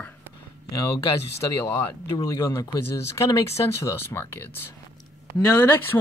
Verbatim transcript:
You know, guys who study a lot, do really good on their quizzes. Kind of makes sense for those smart kids. Now the next one.